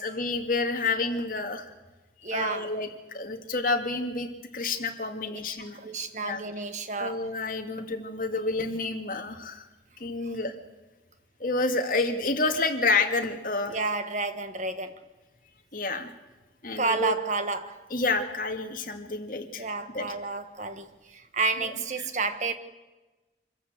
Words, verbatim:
we were having uh, Yeah, uh, like it should have been with Krishna combination. Krishna, Ganesha. Uh, I don't remember the villain name. Uh, King. It was it, it was like dragon. Uh, Yeah, dragon, dragon. yeah, and Kala, Kala. yeah, Kali something like Yeah, that. Kala, Kali. And next it started